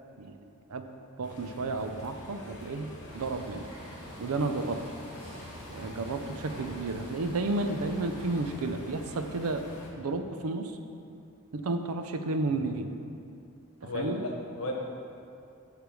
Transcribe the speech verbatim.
اب ضخم شويه او معقد هتلاقيه ضرب منه، وده انا ضبطته جربته بشكل كبير. هتلاقيه دايما دايما فيه مشكله، بيحصل كده دروب في النص انت ما بتعرفش تلمه من ايه.